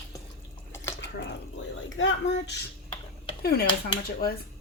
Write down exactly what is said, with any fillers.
Probably like that much. Who knows how much it was?